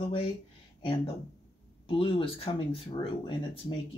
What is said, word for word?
the way, and the blue is coming through and it's making